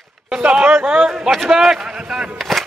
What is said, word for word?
What's up, Bert? Bert? Watch your back.